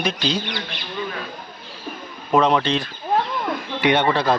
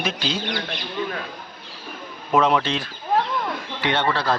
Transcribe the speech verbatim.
মন্দিরটি পোড়ামাটির টেরাকোটা কাজ